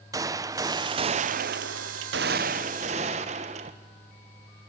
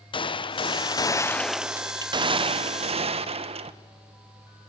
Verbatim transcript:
(no speech)